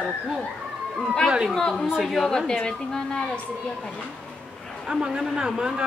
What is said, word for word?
Ukweli ni kumsaidia. Ng'o yo batebe tingana lo sikia kaje. Ama ngana na manga